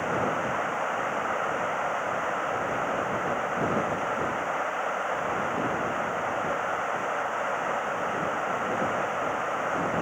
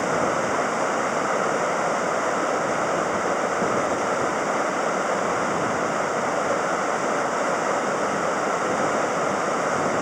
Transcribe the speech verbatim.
(no speech)